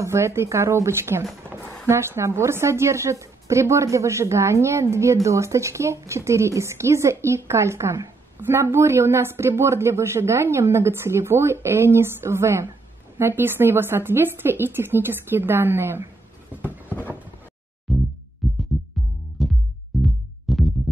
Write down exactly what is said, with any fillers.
в этой коробочке. Наш набор содержит прибор для выжигания, две досточки, четыре эскиза и калька. В наборе у нас прибор для выжигания многоцелевой Ennis V. Написано его соответствие и технические данные.